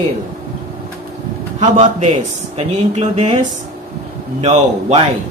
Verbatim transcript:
How about this? Can you include this? No. Why?